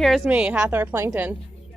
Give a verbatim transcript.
Here's me, Hathor Plankton.